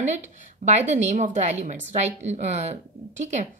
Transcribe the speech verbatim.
it by the name of the elements, right? ठीक है,